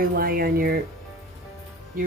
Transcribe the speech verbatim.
Rely on your